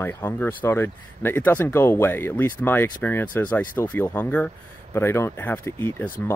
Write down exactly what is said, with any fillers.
my hunger started. It doesn't go away. At least my experience is I still feel hunger, but I don't have to eat as much.